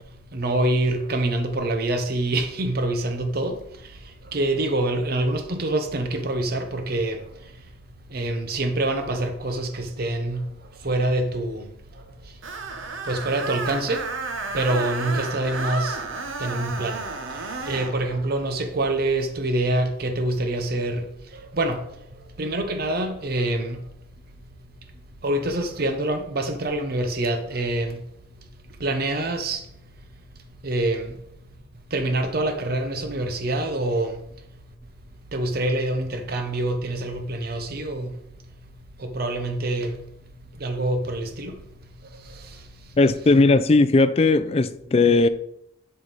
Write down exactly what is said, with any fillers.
no ir caminando por la vida así improvisando todo. Que digo, en algunos puntos vas a tener que improvisar porque eh, siempre van a pasar cosas que estén fuera de tu pues fuera de tu alcance, pero nunca está de más tener un plan. Eh, por ejemplo, no sé cuál es tu idea, qué te gustaría hacer. Bueno, primero que nada, eh, ahorita estás estudiando, vas a entrar a la universidad. Eh, ¿Planeas eh, terminar toda la carrera en esa universidad o te gustaría ir a un intercambio? ¿Tienes algo planeado así o, o probablemente algo por el estilo? Este, mira, sí, fíjate, este,